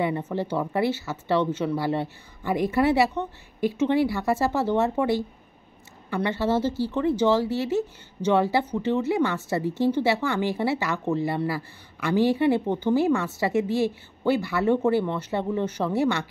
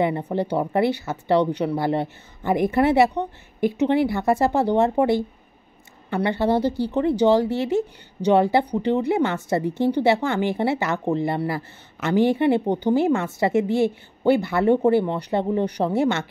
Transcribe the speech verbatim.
দেয় না, ফলে তরকারির স্বাদটাও ভীষণ ভালো হয়। আর এখানে দেখো একটুখানি ঢাকা চাপা দেওয়ার পরেই আমরা সাধারণত কী করি, জল দিয়ে দিই, জলটা ফুটে উঠলে মাছটা দিই। কিন্তু দেখো আমি এখানে তা করলাম না, আমি এখানে প্রথমেই মাছটাকে দিয়ে ওই ভালো করে মশলাগুলোর সঙ্গে মাখিয়ে